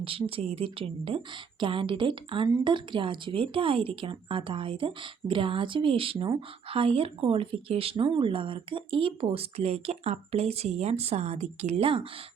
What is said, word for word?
Mention ചെയ്തിട്ടുണ്ട്. Candidate under graduate ആയിരിക്കണം. അതായത് ഗ്രാജുവേഷനോ ഹയർ ക്വാളിഫിക്കേഷനോ ഉള്ളവർക്ക് ഈ പോസ്റ്റിലേക്ക് അപ്ലൈ ചെയ്യാൻ സാധിക്കില്ല.